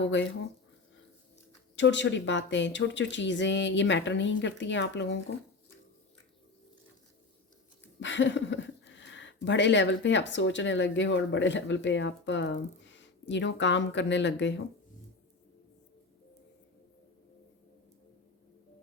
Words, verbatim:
हो गए हो। छोटी छोटी बातें, छोटी छोटी चीज़ें ये मैटर नहीं करती है आप लोगों को। बड़े लेवल पे आप सोचने लग गए हो और बड़े लेवल पे आप यू नो काम करने लग गए हो।